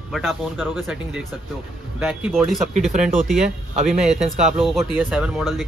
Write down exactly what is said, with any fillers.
But आप on करोगे setting देख सकते हो। बैक की बॉडी सबकी डिफरेंट होती है। अभी मैं एथेंस का आप लोगों को टी एस सेवन मॉडल